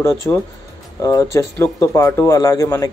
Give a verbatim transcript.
చూడొచ్చు chest look తో పాటు అలాగే మనకి